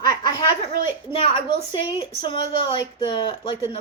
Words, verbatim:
I, I haven't really, now I will say some of the, like the, like the